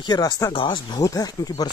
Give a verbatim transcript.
देखिए रास्ता घास बहुत है क्योंकि बरसात